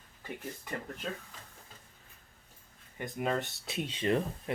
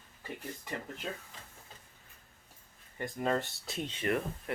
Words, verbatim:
Take his temperature. His nurse Tisha